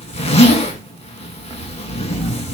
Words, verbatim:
(no speech)